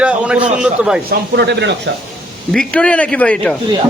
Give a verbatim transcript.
এটা অনেক সুন্দর তো ভাই, সম্পূর্ণ টেবিলের নকশা। ভিক্টোরিয়া নাকি ভাই এটা?